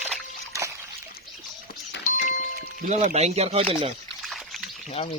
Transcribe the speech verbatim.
Bila lah daing car kau tu lah. Kami